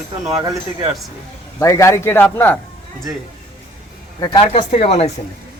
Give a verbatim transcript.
তো নোয়াখালী থেকে আসছি। ভাই গাড়ি কেটা আপনার? জি। এটা কার কাছ থেকে বানাইছেন?